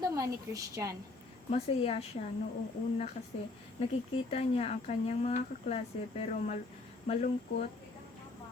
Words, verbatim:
naman ni Christian. Masaya siya noong una kasi nakikita niya ang kanyang mga kaklase pero mal malungkot